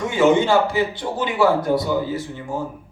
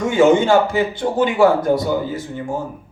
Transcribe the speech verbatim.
그 여인 앞에 쪼그리고 앉아서 예수님은